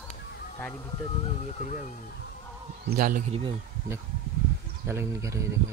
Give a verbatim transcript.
तारी भीतर ये करिबा जाल घेरिबा देख जाल घेरि देख